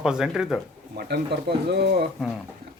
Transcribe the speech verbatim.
Purpose ಏನ್ರಿ ಇದು? Mutton purpose